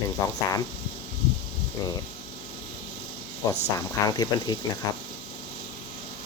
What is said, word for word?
หนึ่ง สอง สามนี่กดสามครั้งที่บันทึกนะครับ